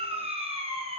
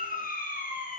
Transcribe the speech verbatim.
(no speech)